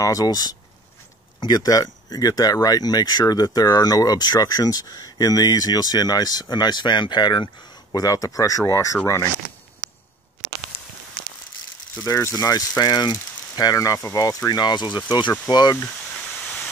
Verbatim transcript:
nozzles. Get that get that right and make sure that there are no obstructions in these, and you'll see a nice a nice fan pattern without the pressure washer running. So there's the nice fan pattern off of all three nozzles. If those are plugged,